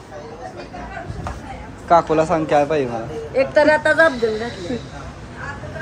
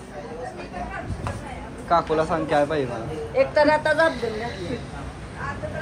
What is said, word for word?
काकूला सांग काय पाहिजे मला एक तर आता जाब देऊन